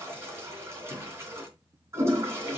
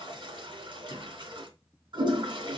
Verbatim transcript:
(no speech)